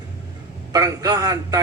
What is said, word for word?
prangkahan tayo